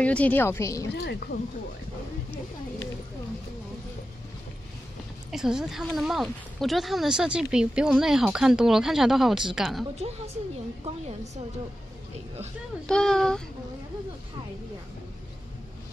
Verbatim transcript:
U T T 好便宜。我现在很困惑哎，我本来也很困惑。哎，可是他们的帽，我觉得他们的设计比比我们那里好看多了，看起来都好有质感啊。我觉得它是颜光颜色就那个。对啊。我的颜色真的太亮了。